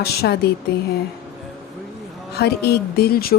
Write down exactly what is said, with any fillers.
आशा देते हैं। हर एक दिल जो